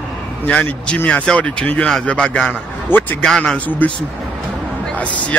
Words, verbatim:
nyani Jimmy ase wo de twini Jonas be ba Ghana wo te Ghana nso besu asia